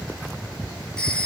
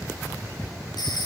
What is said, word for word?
(no speech)